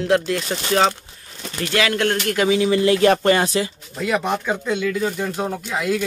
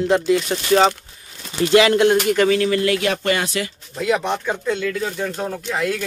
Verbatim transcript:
अंदर देख सकते हो आप, डिजाइन कलर की कमी नहीं मिलने की आपको यहाँ से। भैया बात करते हैं लेडीज और जेंट्स दोनों की, आई गई